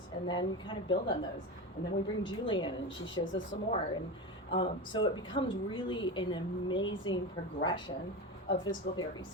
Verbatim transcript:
and then kind of build on those. And then we bring Julie in, and she shows us some more. And um, so it becomes really an amazing progression of physical therapy.